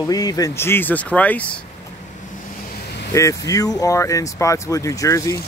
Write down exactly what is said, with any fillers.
Believe in Jesus Christ. If you are in Spotswood, New Jersey,